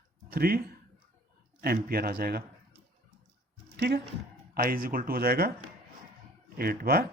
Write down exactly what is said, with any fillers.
Three ampere आ जाएगा। ठीक है, आई इज इक्वल टू हो जाएगा एट बाय